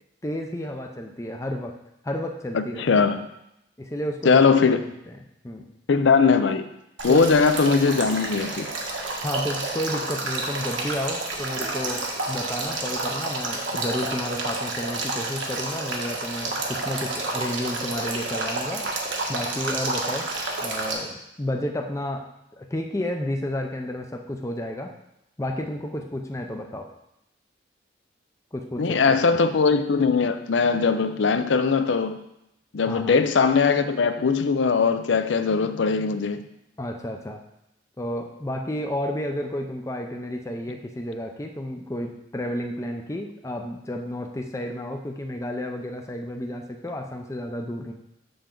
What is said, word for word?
तेज ही हवा चलती है हर वक्त, हर वक्त चलती है, अच्छा इसीलिए उसको चलो फिर फिर डन है भाई, वो जगह तो मुझे जानी है फिर। हाँ तो कोई दिक्कत नहीं, तुम जब भी आओ तो मेरे को बताना, कॉल करना, मैं ज़रूर तुम्हारे साथ में करने की कोशिश करूँगा, नहीं है तो मैं कुछ ना कुछ अरेंजमेंट तुम्हारे लिए करवाऊँगा। बाकी और बताओ, बजट अपना ठीक ही है, बीस हज़ार के अंदर में सब कुछ हो जाएगा। बाकी तुमको कुछ पूछना है तो बताओ, कुछ पूछ नहीं ऐसा तो कोई इशू नहीं है, मैं जब प्लान करूँगा तो जब हाँ डेट सामने आएगा तो मैं पूछ लूँगा और क्या क्या ज़रूरत पड़ेगी मुझे। अच्छा अच्छा, तो बाकी और भी अगर कोई तुमको आइटिनरी चाहिए किसी जगह की, तुम कोई ट्रैवलिंग प्लान की, आप जब नॉर्थ ईस्ट साइड में आओ, क्योंकि मेघालय वगैरह साइड में भी जा सकते हो, आसाम से ज़्यादा दूर नहीं।